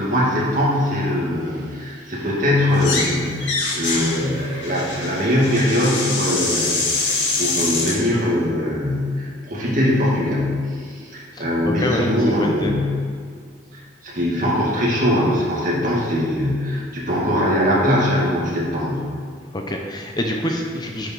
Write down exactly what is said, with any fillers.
Le mois de septembre, c'est peut-être euh, euh, la, la meilleure période pour, euh, pour venir euh, profiter du Portugal. Euh, parce qu'il fait encore très chaud, hein, parce qu'en septembre, tu peux encore aller à la plage hein, en septembre. Ok. Et du coup, je, je